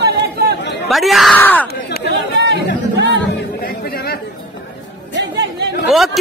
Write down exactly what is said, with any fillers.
बढ़िया। ओके।